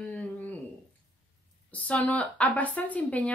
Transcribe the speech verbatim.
sono abbastanza impegnata